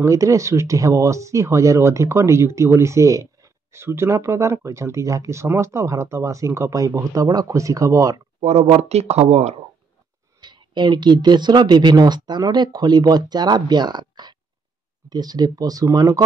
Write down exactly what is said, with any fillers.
ସମିତିରେ ସୃଷ୍ଟି ହେବ ଅଶୀ ହଜାରରୁ ଅଧିକ ନିଯୁକ୍ତି ବୋଲି ସେ ସୂଚନା ପ୍ରଦାନ କରିଛନ୍ତି, ଯାହାକି ସମସ୍ତ ଭାରତବାସୀଙ୍କ ପାଇଁ ବହୁତ ବଡ଼ ଖୁସି ଖବର। ପରବର୍ତ୍ତୀ ଖବର, ଏଣିକି ଦେଶର ବିଭିନ୍ନ ସ୍ଥାନରେ ଖୋଲିବ ଚାରା ବ୍ୟାଙ୍କ। ଦେଶରେ ପଶୁମାନଙ୍କ